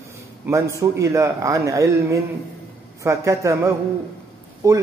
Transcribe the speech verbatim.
Man su'ila an ilmin fakatamahu